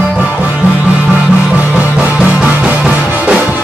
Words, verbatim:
(no speech)